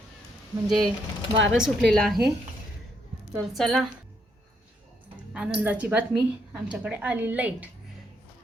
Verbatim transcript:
म्हणजे वारं सुटलेलं आहे. तर चला, आनंदाची बातमी, आमच्याकडे आली लाईट.